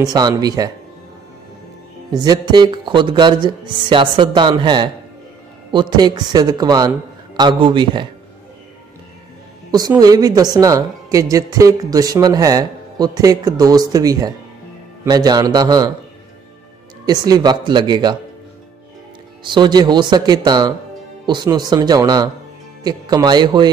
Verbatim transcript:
इंसान भी है। जिथे एक खुदगर्ज सियासतदान है उत्थे एक सिदकवान आगू भी है। उसनू ये भी दसना कि जिथे एक दुश्मन है उत्थे एक दोस्त भी है। मैं जानदा हाँ इसलिए वक्त लगेगा, सो जे हो सके तां उसनू समझाउणा कि कमाए होए